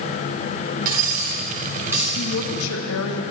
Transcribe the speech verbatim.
Do you look at your area